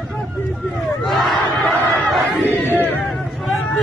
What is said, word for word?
Спасибо!